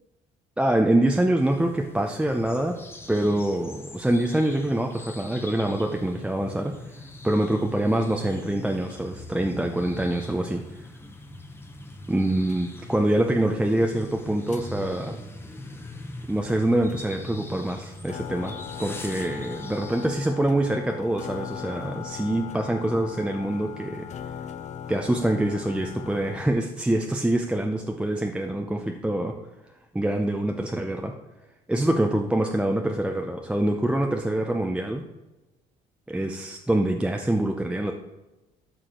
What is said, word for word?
Ah, en, en diez años no creo que pase a nada, pero, o sea, en diez años yo creo que no va a pasar nada, creo que nada más la tecnología va a avanzar, pero me preocuparía más, no sé, en treinta años, ¿sabes? treinta, cuarenta años, algo así. Mm, cuando ya la tecnología llegue a cierto punto, o sea, no sé, es donde me empezaría a preocupar más ese tema, porque de repente sí se pone muy cerca todo, ¿sabes? O sea, sí pasan cosas en el mundo que, que asustan, que dices, oye, esto puede, si esto sigue escalando, esto puede desencadenar un conflicto grande o una tercera guerra. Eso es lo que me preocupa más que nada, una tercera guerra. O sea, donde ocurra una tercera guerra mundial es donde ya se involucraría la